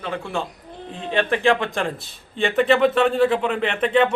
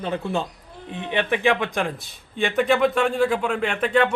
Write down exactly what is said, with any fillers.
നടക്കുന്ന ഈ ഏത്തക്കാപ്പ ചലഞ്ച്. ഈ ഏത്തക്കാപ്പ ചലഞ്ച് എന്നൊക്കെ പറയുമ്പോൾ ഏത്തക്കാപ്പ